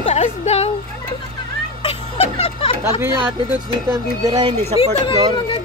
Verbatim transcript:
Taas daw. Sabi niya, Ate Dudes, dito ang bibirahin eh, sa fourth floor.